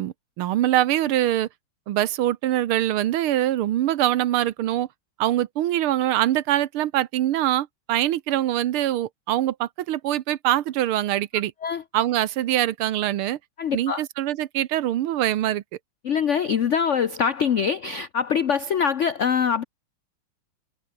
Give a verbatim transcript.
நார்மலாவே ஒரு பஸ் ஓட்டுநர்கள் வந்து ரொம்ப கவனமா இருக்கணும். அவங்க தூங்கிடுவாங்க. அந்த காலத்துலலாம் பார்த்தீங்கன்னா, பயணிக்கிறவங்க வந்து ஒ அவங்க பக்கத்துல போய் போய் பார்த்துட்டு வருவாங்க அடிக்கடி. அ அவங்க அசதியா இருக்காங்களான்னு. கண்டிப்பா. நீங்க சொல்றத கேட்டா ரொம்ப பயமா இருக்கு. இல்லங்க. இதுதான் ஸ்டார்ட்டிங்கே. அப்படி பஸ் நக அ